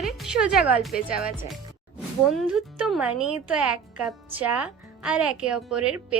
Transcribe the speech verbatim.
সোজা গল্পে যাওয়া যায়। বন্ধুত্ব মানেই তো এক কাপ চা আর একে অপরের